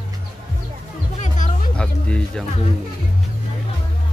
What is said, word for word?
Abdi Jangkung.